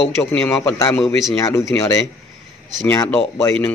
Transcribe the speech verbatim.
ông cho kia mà phần ta mưa về nhà đôi kia đấy nhà độ bay